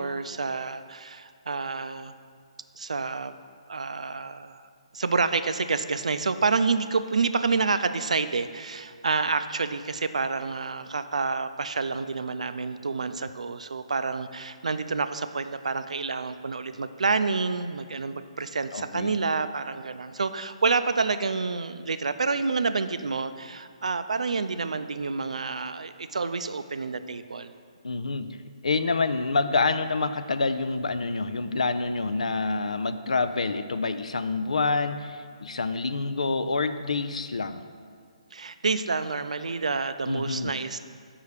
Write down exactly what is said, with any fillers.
or sa uh, sa uh, sa Boracay kasi gas-gas na eh. So parang hindi ko hindi pa kami nakaka-decide eh. Uh, actually kasi parang uh, kakapasyal lang din naman namin two months ago. So parang nandito na ako sa point na parang kailangan ko na ulit mag-planning, mag, ano, mag-present sa kanila, parang gano'n. So wala pa talagang literal. Pero yung mga nabanggit mo, uh, parang yan din naman din yung mga, it's always open in the table. Mm-hmm. Eh naman, mag-ano naman katagal yung ano nyo, yung plano nyo na mag-travel? Ito ba isang buwan, isang linggo, or days lang? Days lang normally. The, the most mm-hmm. na is